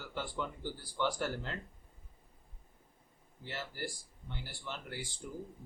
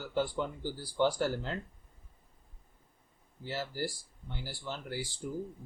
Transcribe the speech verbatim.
corresponding to this first element, we have this minus one raised to